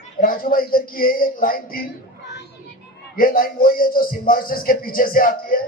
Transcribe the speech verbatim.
राजू भाई इधर की ये एक लाइन थी, ये लाइन वही है जो सिम्बायोसिस के पीछे से आती है।